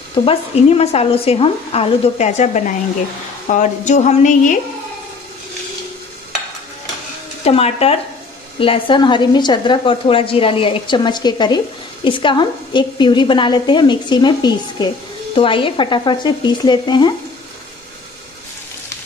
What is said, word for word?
तो बस इन्हीं मसालों से हम आलू दो प्याजा बनाएंगे। और जो हमने ये टमाटर, लहसुन, हरी मिर्च, अदरक और थोड़ा जीरा लिया एक चम्मच के करीब, इसका हम एक प्यूरी बना लेते हैं मिक्सी में पीस के। तो आइए फटाफट से पीस लेते हैं।